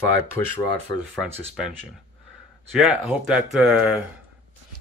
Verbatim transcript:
five push rod for the front suspension. So yeah, I hope that uh,